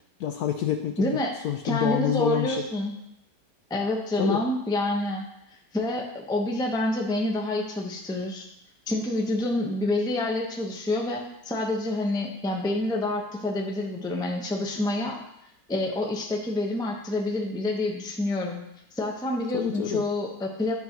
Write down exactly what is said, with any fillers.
Biraz hareket etmek Değil mi? sonuçta Kendini doğamızda olan bir şey. zorluyorsun. Evet Tabii. canım, yani ve o bile bence beyni daha iyi çalıştırır. Çünkü vücudun bir belli yerleri çalışıyor ve sadece hani yani beyni de daha aktif edebilir bu durum. Hani çalışmaya e, o işteki verimi arttırabilir bile diye düşünüyorum. Zaten Tabii biliyorsun tabii. çoğu e,